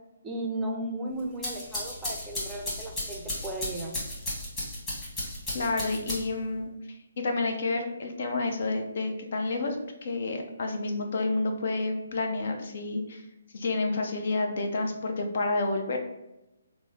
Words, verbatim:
y no muy, muy, muy alejado para que realmente la gente pueda llegar. Claro, y, y también hay que ver el tema de eso, de, de qué tan lejos, porque asimismo todo el mundo puede planear si, si tienen facilidad de transporte para devolver.